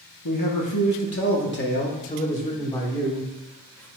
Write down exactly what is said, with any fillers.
We have refused to tell the tale till it is written by you,